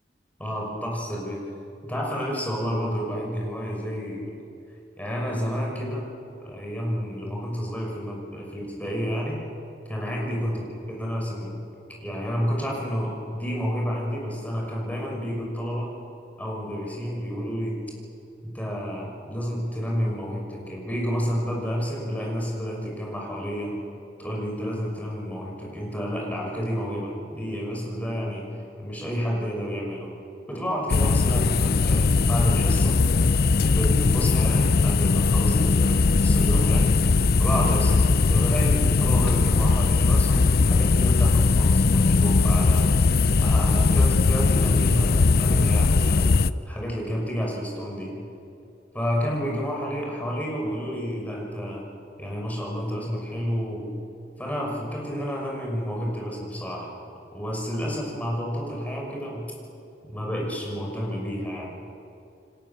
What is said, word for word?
اه، الطاقة السلبية. انت عارف انا نفسي والله برضه يبقى عندي هواية زي، يعني انا زمان كده، ايام لما كنت صغير في المد... في الابتدائية يعني، كان عندي كنت بحب ان انا ارسم. يعني انا ما كنتش عارف انه دي موهبة عندي، بس انا كان دايما بيجي الطلبة او المدرسين بيقولوا لي انت لازم تنمي موهبتك. يعني بيجوا مثلا ببدأ ارسم، بلاقي الناس بدأت تتجمع حواليا تقول لي انت لازم تنمي موهبتك، انت لا لا، على فكرة دي موهبة، دي الرسم ده يعني مش اي حد يقدر يعمله. كنت بقعد كده مثلا آه، بعد الحصة في الفسحة يعني، قبل ما نخلص نص اليوم يعني، بقعد ارسم. فبلاقي الطلبة بدأت تتجمع حواليا برسم حاجات كده بتاعت سبونج بوب، على على كراتين كراتين قديمة قديمة يعني، الحاجات اللي كانت بتيجي على سبيستون دي. فكانوا بيتجمعوا حوالي حواليا ويقولوا لي لا انت يعني ما شاء الله انت رسمك حلو. فانا فكرت ان انا انمي من موهبه الرسم بصراحه، بس للاسف مع ضغوطات الحياه وكده ما بقتش مهتم بيها يعني.